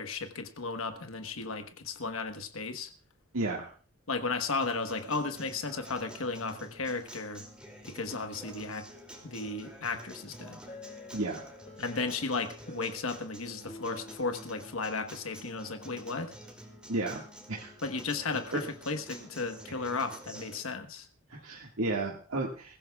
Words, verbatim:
her ship gets blown up and then she like gets flung out into space. Yeah. Like when I saw that, I was like, oh, this makes sense of how they're killing off her character, because obviously the act the actress is dead. Yeah. And then she like wakes up and like uses the force force to like fly back to safety, and I was like, wait, what? Yeah. But you just had a perfect place to, to kill her off. That made sense. Yeah. Oh,